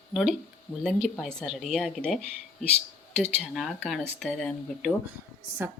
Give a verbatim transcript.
ನೋಡಿ ಮೂಲಂಗಿ ಪಾಯಸ ರೆಡಿಯಾಗಿದೆ. ಇಷ್ಟು ಚೆನ್ನಾಗಿ ಕಾಣಿಸ್ತಾ ಇದೆ ಅಂದ್ಬಿಟ್ಟು ಸಕ್